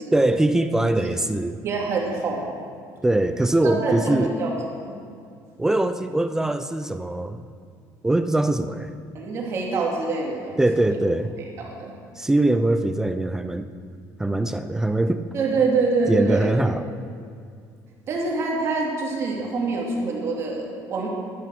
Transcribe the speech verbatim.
对，Peaky Blinder 也是。也很红，对，可是我不真正中文是，叫什么？我也忘记，我也不知道是什么，我也不知道是什么哎。反正就黑道之类的东对对西，英国对黑道的。，Cillian Murphy 在里面还蛮还蛮强的，还蛮 对对对对演的很对。好。但是他他就是后面有出很多的网